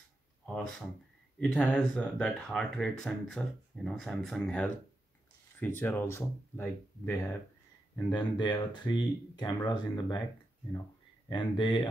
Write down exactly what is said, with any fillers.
Awesome. It has uh, that heart rate sensor, you know, Samsung Health feature also, like they have. And then there are three cameras in the back, you know, and they